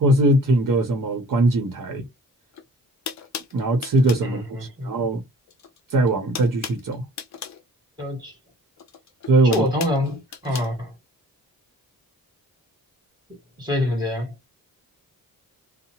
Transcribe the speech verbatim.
或是停个什么观景台，然后吃个什么东西，嗯、然后再往再继续走。了解。所以我，我通常，嗯，所以你们怎样？